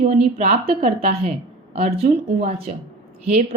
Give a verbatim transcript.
योनि प्राप्त करता है। अर्जुन उवाच हे